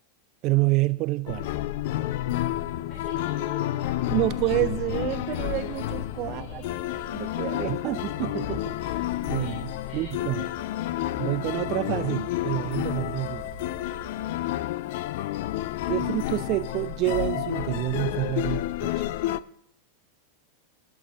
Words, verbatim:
pero me voy a ir por el koala. No puede ser, pero hay muchos koalas. Me estoy alejando. Listo. Voy con otra fase. ¿Qué fruto seco lleva en su interior un Ferrero?